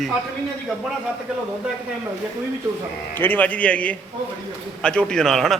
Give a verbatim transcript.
ਅੱਠ ਮਹੀਨੇ ਦੀ ਗੱਭਣਾ, ਸੱਤ ਕਿਲੋ ਦੁੱਧ ਇੱਕ ਟਾਈਮ ਮਿਲ ਗਿਆ, ਕੋਈ ਵੀ ਚੋ ਸਕਦਾ। ਕਿਹੜੀ ਮੱਝ ਦੀ ਹੈਗੀ ਇਹ? ਉਹ ਬੜੀ ਹੈ ਆ ਝੋਟੀ ਦੇ ਨਾਲ ਹਨਾ।